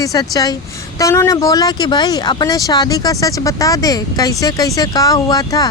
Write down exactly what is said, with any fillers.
सच्चाई। तो उन्होंने बोला कि भाई अपने शादी का सच बता दे, कैसे कैसे क्या हुआ था।